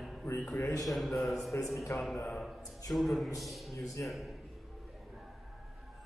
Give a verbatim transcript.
recreation the space become a children's museum.